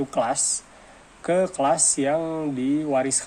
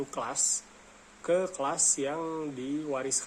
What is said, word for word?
kelas ke kelas yang diwariskan